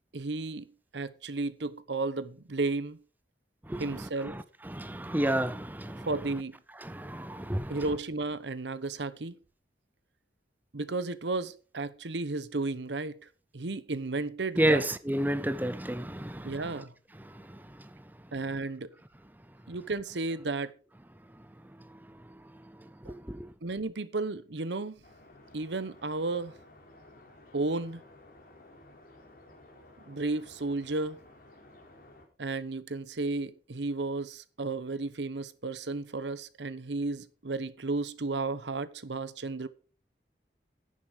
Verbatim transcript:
He actually took all the blame himself Yeah, for the Hiroshima and Nagasaki because it was actually his doing, right? He invented that. yes, he invented that thing. Yeah, and you can say that many people, you know, even our own brave soldier, and you can say he was a very famous person for us, and he is very close to our heart, Subhash Chandra